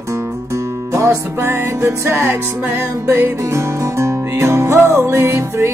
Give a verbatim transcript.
Boss the bank, the tax man, baby, the unholy three.